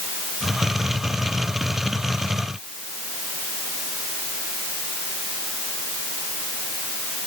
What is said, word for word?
(no speech)